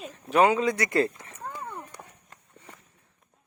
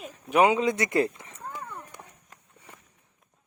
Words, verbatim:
জঙ্গলের দিকে।